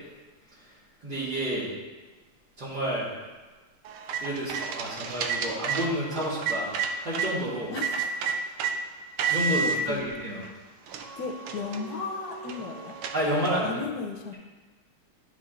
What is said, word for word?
근데 이게 정말 예를 들어서 아 정말 이거 안 보는 눈 사고 싶다 할 정도로 그 정도로 생각이 있네요. 그 영화인 거예요? 아 영화는 아니에요. 애니메이션.